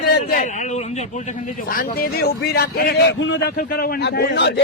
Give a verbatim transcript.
શાંતિથી ઉભી રાખી ગુનો દાખલ કરાવવાની.